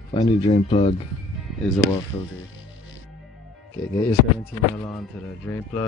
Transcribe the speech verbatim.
Finally, drain plug is a well filter. Okay, get your seventeen mil on to the drain plug.